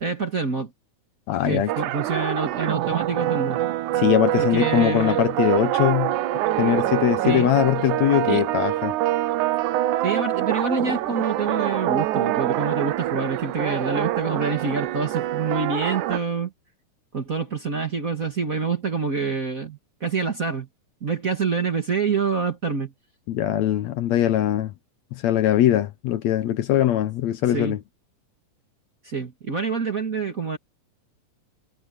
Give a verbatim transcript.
Es parte del mod, Ah, que ya. fu- funciona en, au- en automático con mod. Sí, aparte si andáis como con una Porque, party de ocho tener siete siete sí, más aparte del tuyo, que sí, paja. sí, aparte, pero igual ya es como tema de gusto, de de cómo te gusta jugar. Hay gente que de verdad le gusta como planificar todos sus movimientos con todos los personajes y cosas así. Pues a mí me gusta como que casi al azar, ver qué hacen los N P C y yo adaptarme. Ya al- andáis a la, o sea, a la cabida, lo que, lo que salga nomás, lo que sale, Sí, sale. sí. Y bueno, igual depende de como